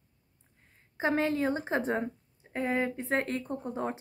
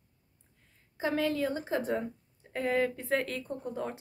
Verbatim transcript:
Kamelyalı kadın. Ee, bize ilkokulda, orta